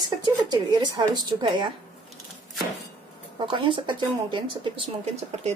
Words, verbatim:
Kecil-kecil, iris halus juga ya. Pokoknya sekecil mungkin, setipis mungkin seperti itu.